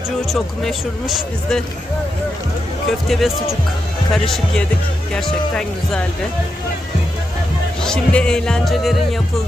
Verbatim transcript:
Sucuğu çok meşhurmuş. Biz de köfte ve sucuk karışık yedik. Gerçekten güzeldi. Şimdi eğlencelerin yapıldığı